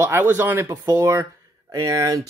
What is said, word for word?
I was on it before, and